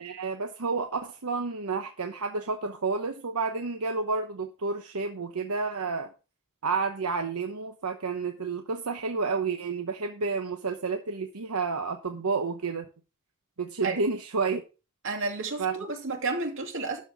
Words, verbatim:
آه، بس هو اصلا كان حد شاطر خالص، وبعدين جاله برضو دكتور شاب وكده، آه، قعد يعلمه. فكانت القصة حلوة قوي يعني. بحب المسلسلات اللي فيها اطباء وكده، أي- بتشدني شوية. انا اللي ف... شفته بس ما كملتوش للاسف.